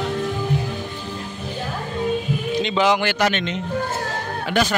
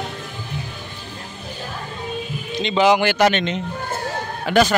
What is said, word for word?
Ini bawang wetan ini. Ada